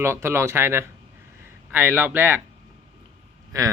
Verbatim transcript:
ลองทดลองใช้นะไอรอบแรกอ่า